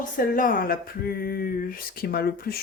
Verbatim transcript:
Celle-là, hein, la plus, ce qui m'a le plus